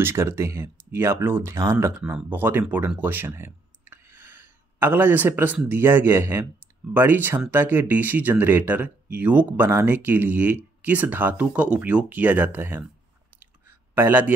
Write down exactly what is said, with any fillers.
Use करते हैं, ये आप लोग ध्यान रखना, बहुत इंपॉर्टेंट क्वेश्चन है। अगला जैसे प्रश्न दिया गया है, बड़ी क्षमता के डीसी जनरेटर योक बनाने के लिए किस धातु का उपयोग किया जाता है। पहला दिया